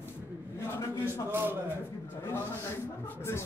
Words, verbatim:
Ja, dan kun je